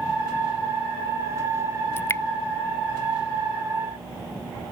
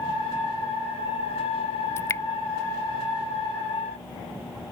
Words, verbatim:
(no speech)